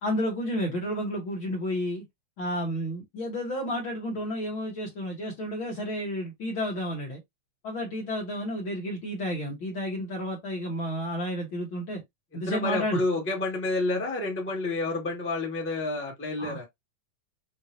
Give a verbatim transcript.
అందులో కూర్చుని పెట్రోల్ బంక్‌లో కూర్చుండిపోయి ఆహ్, హ్మ్, ఏదేదో మాట్లాడుకుంటూ ఉన్నాం. ఏమో చేస్తున్నాం. చేస్తుండగా సరే టీ తాగుదాం అన్నాడు. పద టీ తాగుదామని ఒక దగ్గరికెళ్ళి టీ తాగాం. టీ తాగిన తర్వాత ఇక మా అలా ఇలా తిరుగుతుంటే ఇద్దరు ఎంతసేపు మరి మాట్లాడి అప్పుడు ఒకే బండి మీదెళ్లారా? రెండు బండ్లు ఎవరి బండి వాళ్ళ మీద అట్లా ఆ! ఎళ్లారా?